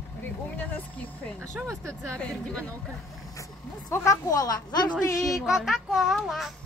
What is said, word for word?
У меня носки Фэнни. А что у вас тут за пердіванокля? Кока-кола. Завжди Кока-кола.